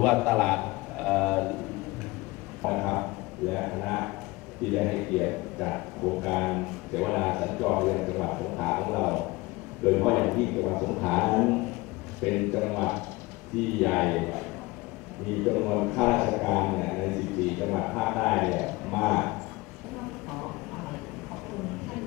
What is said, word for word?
ว่าตลาดนะครับและคณะที่ได้ให้เกียรติจากโครงการเสวนาสัญจรในจังหวัดสงขลาของเราโดยเฉพาะอย่างที่จังหวัดสงขลานั้นเป็นจังหวัดที่ใหญ่มีจำนวนข้าราชการเนี่ยในสิบสี่จังหวัดภาคใต้เนี่ยมาก